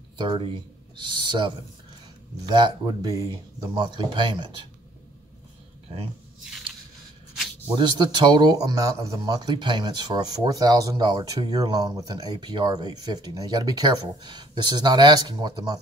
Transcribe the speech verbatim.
thirty-seven. That would be the monthly payment. Okay. What is the total amount of the monthly payments for a four thousand dollar two-year loan with an A P R of eight fifty? Now, you got to be careful. This is not asking what the monthly